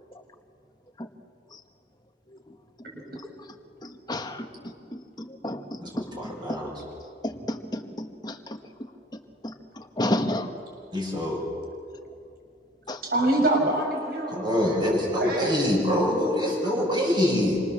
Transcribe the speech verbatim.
This one's fine balance. He's so. Oh, you got Martin here? Come on, man. There's no way, bro. There's no way.